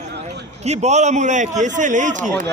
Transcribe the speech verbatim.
Que bola, moleque! Excelente!